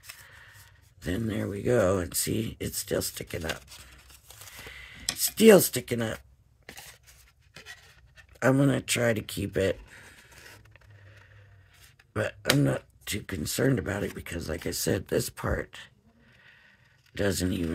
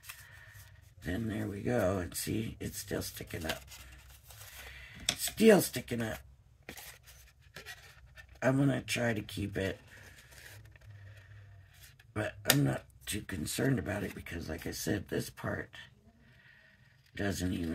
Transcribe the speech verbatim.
then there we go. And see, it's still sticking up. Still sticking up. I'm going to try to keep it, but I'm not too concerned about it because, like I said, this part doesn't even